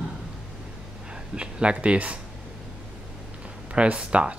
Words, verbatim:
like this. Press start.